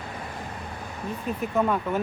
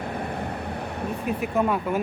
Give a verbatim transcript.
Ini sisi kau makan.